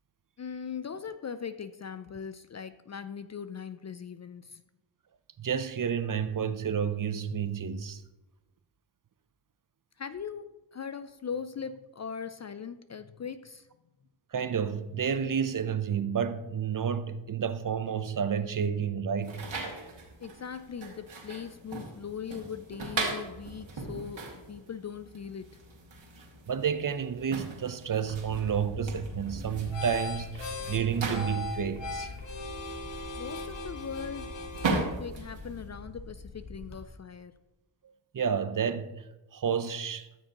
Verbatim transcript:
Mm, those are perfect examples, like magnitude nine plus events. Just hearing nine point zero gives me chills. Have you heard of slow slip or silent earthquakes? Kind of. They release energy, but not in the form of sudden shaking, right? Exactly, the plates move slowly over days or weeks so people don't feel it. But they can increase the stress on locked segments, sometimes leading to big quakes. Most of the world earthquake happen around the Pacific Ring of Fire. Yeah, that horse.